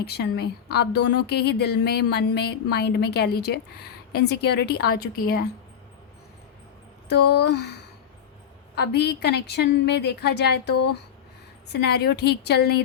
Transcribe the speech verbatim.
Connection में, आप दोनों के ही दिल में, मन में, माइंड में कह लीजिए इनसिक्योरिटी आ चुकी है। तो अभी कनेक्शन में देखा जाए तो सिनेरियो ठीक चल नहीं